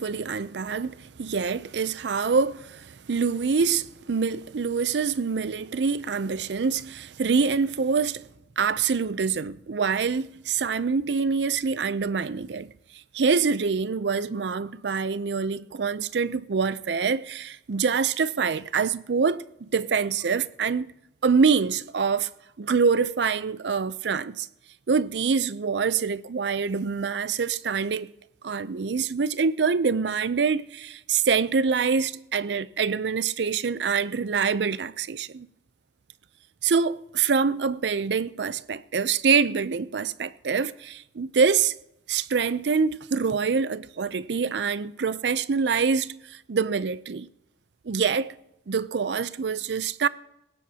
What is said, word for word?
fully unpacked yet is how Louis Mil- Louis's military ambitions reinforced absolutism while simultaneously undermining it. His reign was marked by nearly constant warfare, justified as both defensive and a means of glorifying uh, France. You know, these wars required massive standing armies, which in turn demanded centralized ad- administration and reliable taxation. So, from a building perspective, state building perspective, this strengthened royal authority and professionalized the military. Yet, the cost was just staggering.